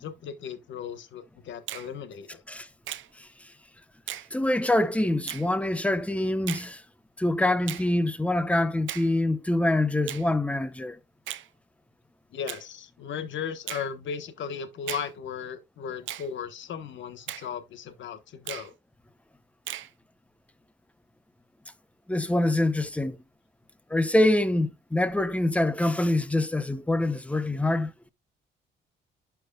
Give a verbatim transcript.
duplicate roles will get eliminated. Two H R teams, one H R team, two accounting teams, one accounting team, two managers, one manager. Yes, mergers are basically a polite word, word for someone's job is about to go. This one is interesting. Are you saying networking inside a company is just as important as working hard?